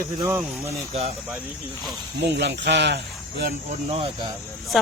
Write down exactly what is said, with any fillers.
พี่น้องมื้อนี้ก็มุ่งหลังคาเพื่อนอ้นน้อยก็